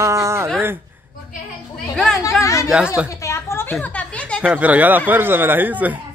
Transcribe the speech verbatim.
Ah, ¿ves? Porque es el gran, gran. Ya está. Que te da por lo mismo también. Pero yo a la fuerza me las hice.